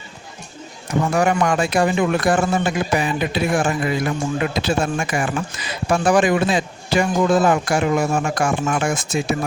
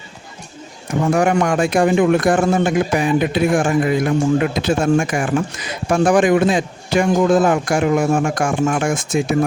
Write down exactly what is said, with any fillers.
അപ്പോൾ എന്താ പറയുക, മാടൈക്കാവിൻ്റെ ഉള്ളിൽ കയറുന്നുണ്ടെങ്കിൽ പാൻ്റ് ഇട്ടിട്ട് കയറാൻ കഴിയില്ല, മുണ്ടിട്ടിട്ട് തന്നെ കയറണം. അപ്പോൾ എന്താ പറയുക, ഇവിടുന്ന് ഏറ്റവും കൂടുതൽ ആൾക്കാരുള്ളതെന്ന് പറഞ്ഞാൽ കർണാടക സ്റ്റേറ്റിൽ നിന്ന്